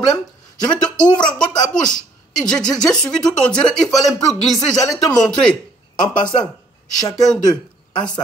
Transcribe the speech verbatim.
problème, je vais te ouvrir encore ta bouche. J'ai suivi tout ton direct, il fallait un peu glisser, j'allais te montrer. En passant, chacun d'eux a sa